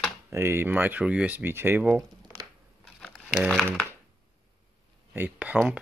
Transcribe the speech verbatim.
a micro U S B cable, and a pump